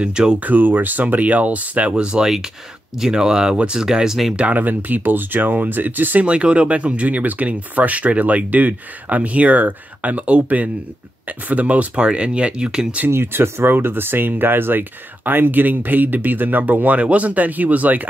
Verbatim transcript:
Njoku or somebody else that was like, you know, uh, what's his guy's name? Donovan Peoples-Jones. It just seemed like Odell Beckham Junior was getting frustrated. Like, dude, I'm here. I'm open for the most part. And yet you continue to throw to the same guys. Like, I'm getting paid to be the number one. It wasn't that he was like,